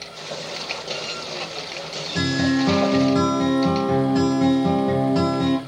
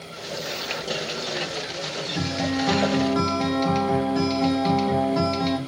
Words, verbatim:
(no speech)